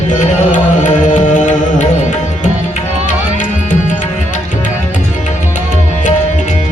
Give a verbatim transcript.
(no speech)